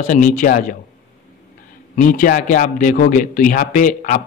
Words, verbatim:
सा नीचे आ जाओ। नीचे आके आप देखोगे तो यहाँ पे आप